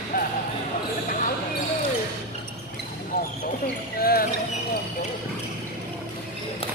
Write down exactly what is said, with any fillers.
Ngombo.